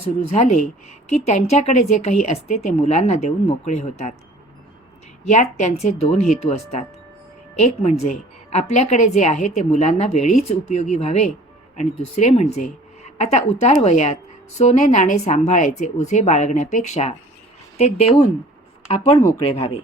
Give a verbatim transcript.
सुरू झाले की त्यांच्याकडे जे काही असते ते मुलांना देऊन मोकळे होतात. यात त्यांचे दोन हेतू असतात. एक म्हणजे आपल्याकडे जे आहे ते मुलांना वेळीच उपयोगी व्हावे आणि दुसरे म्हणजे आता उतार वयात सोने नाणे सांभाळायचे ओझे बाळगण्यापेक्षा ते देऊन आपण मोकळे व्हावे.